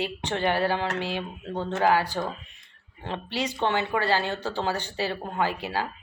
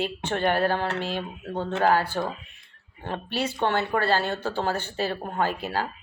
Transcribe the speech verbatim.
দেখছো, যারা যারা আমার মেয়ে বন্ধুরা আছো, প্লিজ কমেন্ট করে জানিও তো তোমাদের সাথে এরকম হয় কি না।